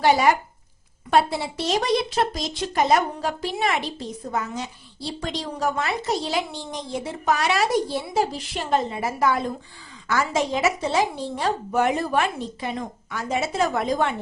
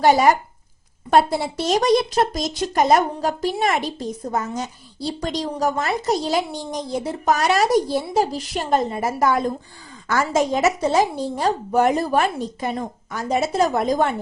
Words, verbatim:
உங்களை பத்தின தேவையற்ற பேச்சுக்களை உங்க பின்னாடி பேசுவாங்க. இப்படி உங்க வாழ்க்கையில நீங்க எதிர்பாராத எந்த விஷயங்கள் நடந்தாலும் அந்த இடத்துல நீங்க வலுவா நிக்கணும். அந்த இடத்துல வலுவா